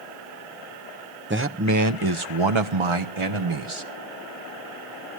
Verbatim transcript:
That man is one of my enemies.